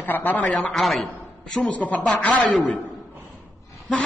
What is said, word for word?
kala dharanaya ama calalaya shumuska fardaha calalaya way